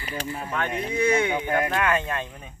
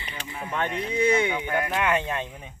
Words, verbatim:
ดำหน้าให้ใหญ่มาเนี่ย